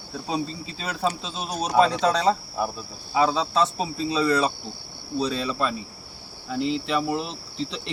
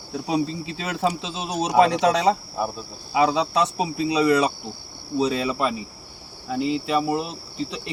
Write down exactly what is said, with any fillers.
तर पंपिंग किती वेळ थांबतं जो वर पाणी चढायला? अर्धा तास अर्धा तास पंपिंगला वेळ लागतो वर यायला पाणी. आणि त्यामुळं तिथं